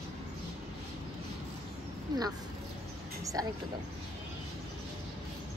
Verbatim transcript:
না আরেকটু দাও।